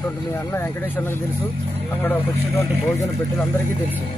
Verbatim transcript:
మీ అన్న వెంకటేశ్వర్లకు తెలుసు, అక్కడ వచ్చినటువంటి భోజనం పెట్టేది అందరికీ తెలుసు.